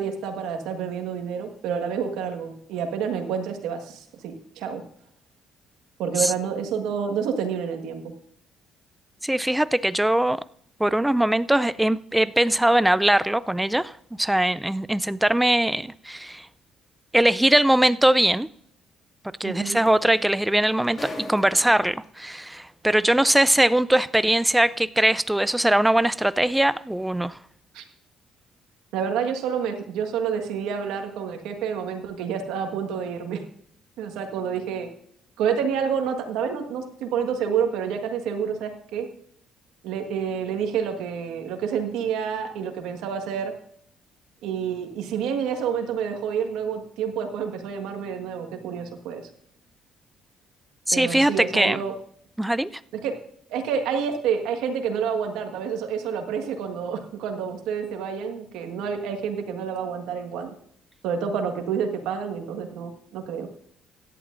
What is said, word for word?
y está para estar perdiendo dinero, pero a la vez buscar algo. Y apenas lo encuentres te vas así, chao. Porque verdad, no, eso no, no es sostenible en el tiempo. Sí, fíjate que yo por unos momentos he, he pensado en hablarlo con ella, o sea, en, en- en sentarme, elegir el momento bien, porque esa es Ujú. otra, hay que elegir bien el momento y conversarlo. Pero yo no sé, según tu experiencia, ¿qué crees tú? ¿Eso será una buena estrategia o no? La verdad, yo solo, me, yo solo decidí hablar con el jefe en el momento en que ya estaba a punto de irme. O sea, cuando dije, cuando yo tenía algo, no, ta- tal vez no, no estoy cien por ciento seguro, pero ya casi seguro, ¿sabes qué? Le, eh, le dije lo que, lo que sentía y lo que pensaba hacer. Y, y si bien en ese momento me dejó ir, luego tiempo después empezó a llamarme de nuevo. Qué curioso fue eso. Sí, Pero sí, o fíjate sea, que... yo... Ajá, dime. Es que, es que hay, este, hay gente que no lo va a aguantar. Tal vez eso, eso lo aprecie cuando, cuando ustedes se vayan, que no hay, hay gente que no la va a aguantar igual. Sobre todo para lo que tú dices que pagan, entonces no, no creo.